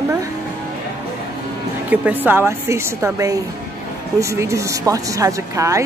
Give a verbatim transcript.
Que o pessoal assiste também os vídeos de esportes radicais.